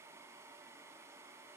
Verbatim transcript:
(no speech)